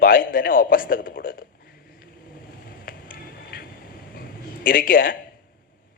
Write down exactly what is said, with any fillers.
ಬಾಯಿಂದನೇ ವಾಪಸ್ ತೆಗೆದು ಬಿಡೋದು. ಇದಕ್ಕೆ